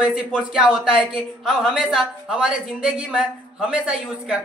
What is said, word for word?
ऐसी फोर्स क्या होता है कि हम हमेशा हमारे जिंदगी में हमेशा यूज करते हैं।